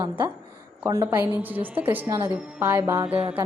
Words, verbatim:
అంతా కొండపై నుంచి చూస్తే కృష్ణానది పాయ బాగా